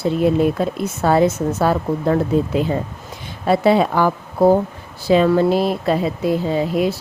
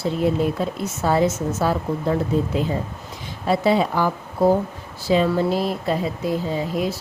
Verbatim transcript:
शरीर लेकर इस सारे संसार को दंड देते हैं। अतः आपको शैमनी कहते हैं। हे